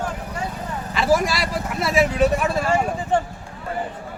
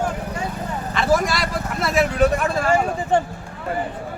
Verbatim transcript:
अरे दोन काय पण थांबणार व्हिडिओ तर काढू दे.